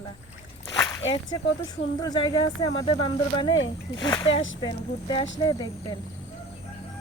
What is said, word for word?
এর চেয়ে কত সুন্দর জায়গা আছে আমাদের বান্দরবানে, ঘুরতে আসবেন, ঘুরতে আসলে দেখবেন।